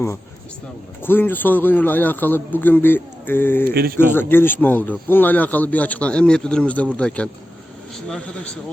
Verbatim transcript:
Kuyumcu soygunuyla alakalı bugün bir e, gelişme, göz, oldu. gelişme oldu. Bununla alakalı bir açıklama, emniyet müdürümüz de buradayken. Şimdi arkadaşlar